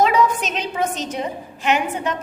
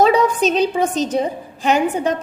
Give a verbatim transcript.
Code of Civil Procedure, hence the